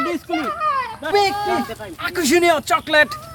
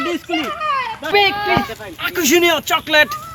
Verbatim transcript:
আকর্ষণীয় চকলেট